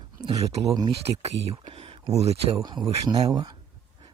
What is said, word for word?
житло в місті Київ, вулиця Вишнева,